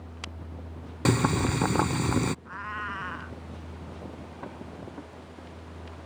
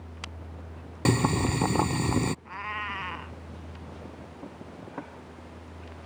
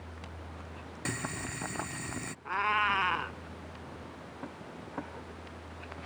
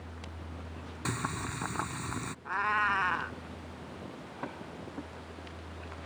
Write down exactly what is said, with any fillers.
(no speech)